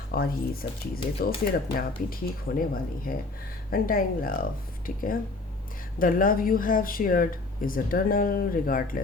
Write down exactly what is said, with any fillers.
और ये सब चीज़ें तो फिर अपने आप ही ठीक होने वाली हैं। अनडाइंग लव, ठीक है। The love you have shared is eternal regardless